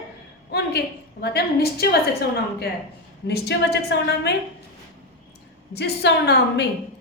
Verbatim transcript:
उनके। बात है निश्चयवाचक सर्वनाम क्या है। निश्चयवाचक सर्वनाम में जिस सर्वनाम में